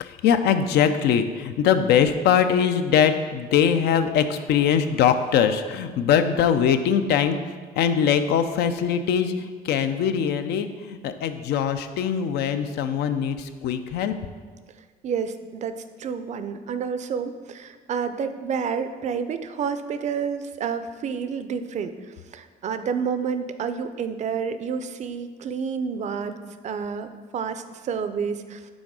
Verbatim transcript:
Yeah, exactly. The best part is that they have experienced doctors, but the waiting time and lack of facilities can be really uh, exhausting when someone needs quick help. Yes, that's true one. And also, uh, that where private hospitals uh, feel different. Uh, the moment uh, you enter, you see clean wards, uh, fast service,